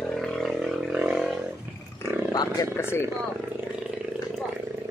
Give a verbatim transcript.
Bakit kasi?